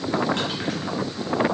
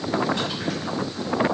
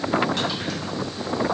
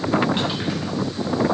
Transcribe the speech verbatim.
(no speech)